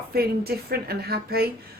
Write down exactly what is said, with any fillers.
feeling different and happy.